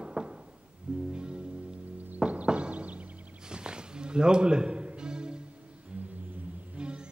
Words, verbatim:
Glaube.